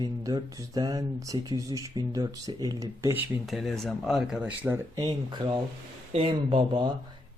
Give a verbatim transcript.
bin dört yüzden sekiz yüz üç bin dört yüze elli beş bin T L zam. Arkadaşlar en kral, en baba,